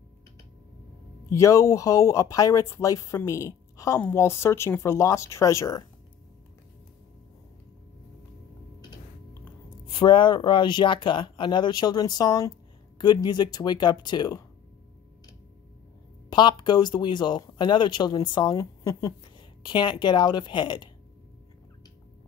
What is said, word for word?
Yo-ho, a pirate's life for me. Hum while searching for lost treasure. Frere Jacques, another children's song. Good music to wake up to. Pop Goes the Weasel, another children's song. Can't get out of head.